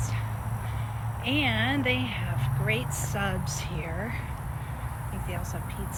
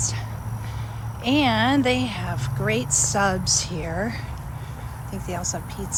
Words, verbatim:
And they have great subs here. I think they also have pizza.